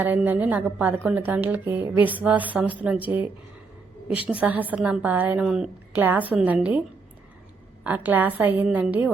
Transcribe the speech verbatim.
అయిందండి. నాకు పదకొండు గంటలకి విశ్వాస్ సంస్థ నుంచి విష్ణు సహస్రనామ పారాయణం క్లాస్ ఉందండి. ఆ క్లాస్ అయ్యిందండి.